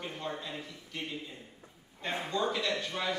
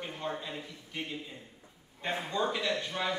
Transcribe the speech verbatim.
working hard at it, keep digging in. That work and that drive